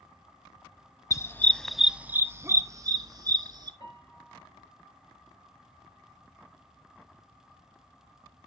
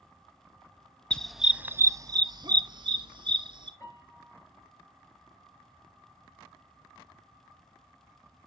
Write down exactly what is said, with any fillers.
(no speech)